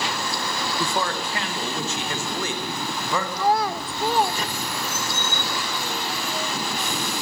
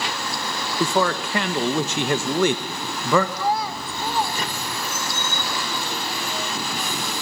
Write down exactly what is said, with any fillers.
before a candle which he has lit. Burn.